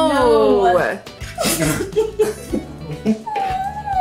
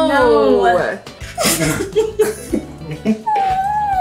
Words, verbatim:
No.